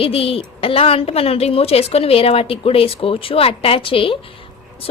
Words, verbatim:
ఇది ఎలా అంటే మనం రిమూవ్ చేసుకొని వేరే వాటికి కూడా వేసుకోవచ్చు, అటాచ్ అయ్యి